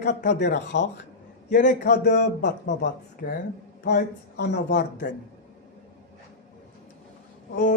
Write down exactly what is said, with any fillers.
Kata derachach, yerekada batmavacke, pajc anavardeń.